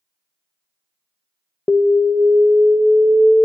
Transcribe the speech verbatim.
(no speech)